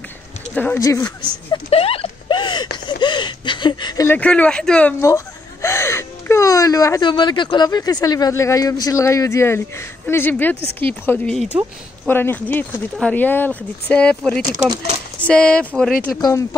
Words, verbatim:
دابا نجيبوش الا كل واحد وامه كل واحد وامه. انا كنقولها في القصه اللي في هاد لي غايو نمشي للغايو ديالي. انا جيم بيان تو سكي برودوي ايتو وراني خديت خديت اريال خديت سيف وريت لكم سيف وريت لكم